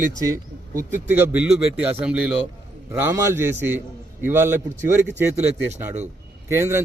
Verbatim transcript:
ఇచ్చి ఉత్తిగా బిల్లు పెట్టి అసెంబ్లీలో డ్రామాలు చేసి ఇవాళ ఇప్పుడు చివరికి చేతులు ఎత్తేసినాడు కేంద్రం